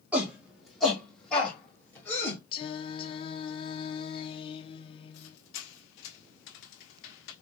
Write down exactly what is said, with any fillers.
(no speech)